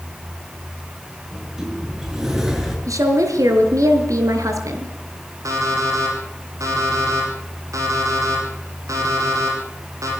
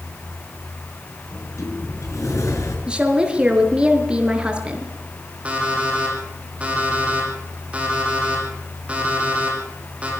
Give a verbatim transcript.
You shall live here with me and be my husband.